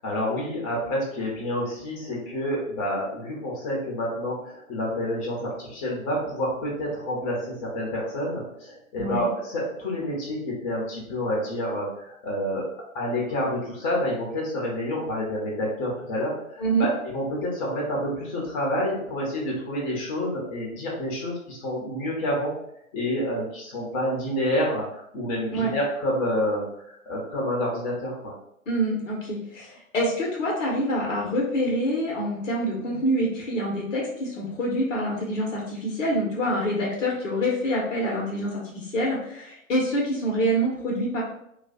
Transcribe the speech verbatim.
Alors oui, après ce qui est bien aussi, c'est que, bah, vu qu'on sait que maintenant l'intelligence artificielle va pouvoir peut-être remplacer certaines personnes et ben, Ouais. ça tous les métiers qui étaient un petit peu, on va dire, heu heu, à l'écart de tout ça, bah, ils vont peut-être se réveiller. On parlait des rédacteurs tout à l'heure, Mmh bah, mh. ils vont peut-être se remettre un peu plus au travail pour essayer de trouver des choses et dire des choses qui sont mieux qu'avant et heu, qui sont pas linéaires ou même Ouais. binaires comme, heu heu, comme un ordinateur, quoi. Mmh mh. OK. Est-ce que toi, tu arrives à à repérer en termes de contenu écrit, hein, des textes qui sont produits par l'intelligence artificielle, donc tu vois, un rédacteur qui aurait fait appel à l'intelligence artificielle et ceux qui sont réellement produits par